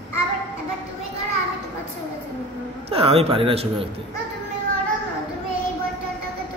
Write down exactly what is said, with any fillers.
আমি পারি না ছবি আঁকতে।